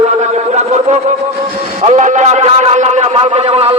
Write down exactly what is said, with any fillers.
পুরা করবো। আল্লাহ